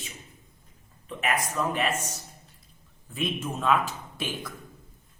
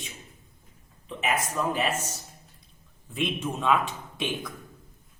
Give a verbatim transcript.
So as long as we do not take